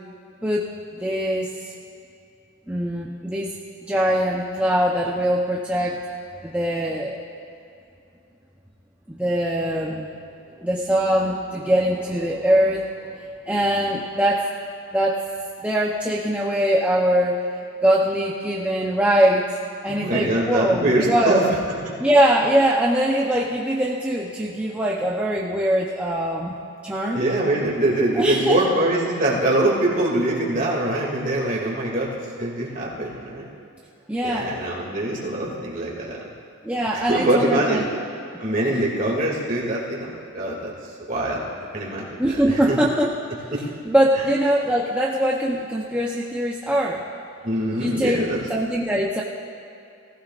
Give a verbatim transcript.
put this um, this giant cloud that will protect the the the sun to get into the earth, and that's that's they're taking away our godly given rights. And it's Okay, like, that, that whoa, appears whoa. Yeah, yeah, and then it like it began to to give like a very weird um turn. Yeah, I mean, the, the, the more part is that a lot of people believe in that, right? I mean, they're like, oh my God, this, this happened. Right? Yeah, Yeah, no, there is a lot of things like that. yeah, and I But told my imagine friend. men in the Congress doing that thing. Oh my God, that's wild. I can imagine. But you know, like that's what con- conspiracy theories are. You Mhm, yeah, take that's something that it's